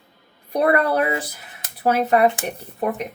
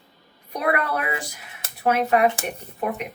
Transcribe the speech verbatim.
four dollars, twenty-five fifty, four fifty.